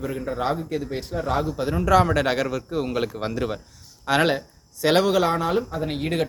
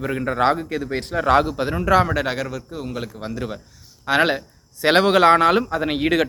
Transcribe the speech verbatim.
வருகின்ற ராகு கேது பயிற்சியில் ராகு பதினொன்றாம் இட நகர்வுக்கு உங்களுக்கு வந்துடுவார். அதனால் செலவுகள் ஆனாலும் அதனை ஈடுகட்ட